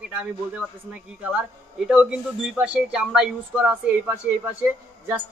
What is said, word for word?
এটা আমি বলতে পারতেছি না কি কালার। এটাও কিন্তু দুই পাশে চামড়া ইউজ করা আছে, এই পাশে এই পাশে জাস্ট